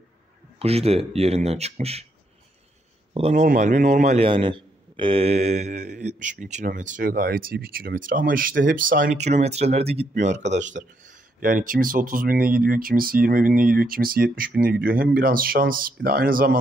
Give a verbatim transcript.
Buji de yerinden çıkmış. O da normal mi? Normal yani. Ee, yetmiş bin kilometre gayet iyi bir kilometre. Ama işte hepsi aynı kilometrelerde gitmiyor arkadaşlar. Yani kimisi otuz binle gidiyor, kimisi yirmi binle gidiyor, kimisi yetmiş binle gidiyor. Hem biraz şans, bir de aynı zamanda